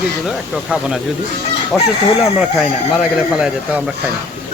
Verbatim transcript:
এগুলো একটু খাবো না, যদি অসুস্থ হলে আমরা খাই না, মারা গেলে ফেলা যায়, তো আমরা খাই না।